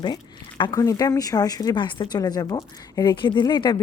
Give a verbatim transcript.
এখন এটা আমি সরাসরি ভাজতে চলে যাব, রেখে দিলে এটা